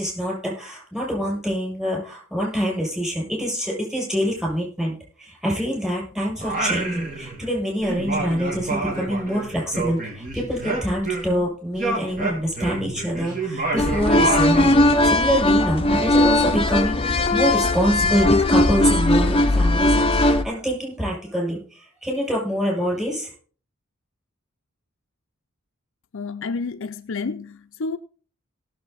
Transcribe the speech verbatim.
is not not one thing, uh, one time decision. It is ju- it is daily commitment. I feel that times are changing. Today, many arranged marriages are becoming more flexible. People get time to talk, meet, and even understand each other before deciding. Similarly, now marriage is also becoming more responsible with couples involving families and thinking practically. Can you talk more about this? Uh, I will explain. So